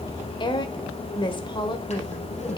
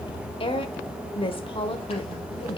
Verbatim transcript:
Eric, Miss Paula Quinton.